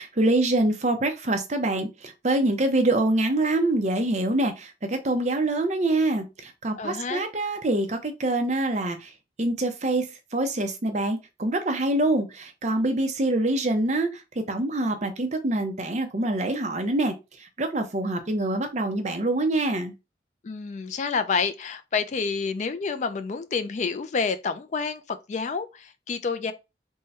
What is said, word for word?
Religion for Breakfast đó bạn, với những cái video ngắn lắm, dễ hiểu nè, về các tôn giáo lớn đó nha. Còn Ờ ha, podcast á, thì có cái kênh á, là Interfaith Voices này bạn, cũng rất là hay luôn. Còn bê bê xê Religion á, thì tổng hợp là kiến thức nền tảng là cũng là lễ hội nữa nè. Rất là phù hợp cho người mới bắt đầu như bạn luôn á nha. ừm, ra là vậy. Vậy thì nếu như mà mình muốn tìm hiểu về tổng quan Phật giáo, Kitô giáo